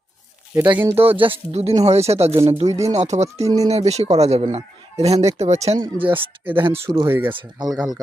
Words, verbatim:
এটা কিন্তু জাস্ট দুদিন হয়েছে, তার জন্য দুই দিন অথবা তিন দিনের বেশি করা যাবে না। এ দেখেন দেখতে পাচ্ছেন জাস্ট এ দেখেন শুরু হয়ে গেছে হালকা হালকা।